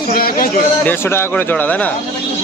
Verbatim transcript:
দেড়শো টাকা করে জোড়া, তাই না?